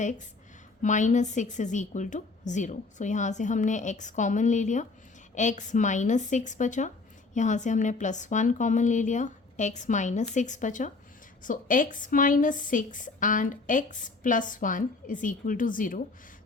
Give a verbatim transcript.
X minus six is equal to zero. सो यहाँ से हमने x कॉमन ले लिया, x माइनस सिक्स बचा, यहाँ से हमने प्लस वन कॉमन ले लिया, x माइनस सिक्स बचा। सो x minus six and x plus one is equal to zero.